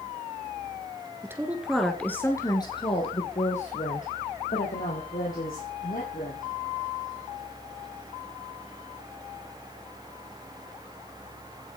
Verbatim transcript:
The total product is sometimes called the gross rent, but economic rent is net rent.